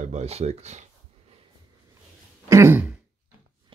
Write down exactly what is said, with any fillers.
by six.